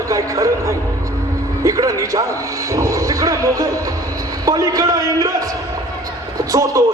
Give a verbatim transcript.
काय खरं नाही. इकडं निजाम, तिकडं मोगल, पलीकडं इंग्रज, जो तो